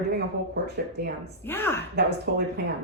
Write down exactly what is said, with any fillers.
We're doing a whole courtship dance. Yeah. That was totally planned.